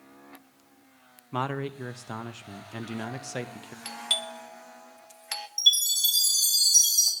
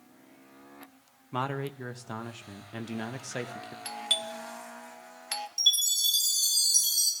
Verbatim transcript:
Moderate your astonishment and do not excite the curiosity.